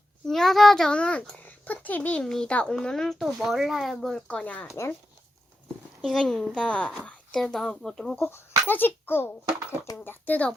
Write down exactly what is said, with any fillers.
안녕하세요. 저는 푸티비입니다. 오늘은 또 뭘 해볼 거냐 하면 이거입니다. 뜯어보도록 하시고 됐습니다. 뜯어보